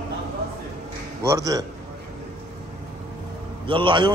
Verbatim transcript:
وردة يلا عيون.